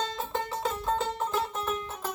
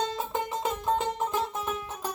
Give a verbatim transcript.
(no speech)